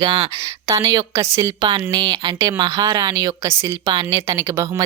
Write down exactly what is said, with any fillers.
తన యొక్క శిల్పాన్నే అంటే మహారాణి యొక్క శిల్పాన్నే తనకి బహుమతి